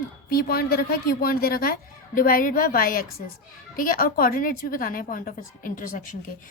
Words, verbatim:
P point दे रखा है, Q point दे रखा है, डिवाइडेड बाय वाई एक्सिस, ठीक है। और कोऑर्डिनेट्स भी बताने हैं पॉइंट ऑफ इंटरसेक्शन के।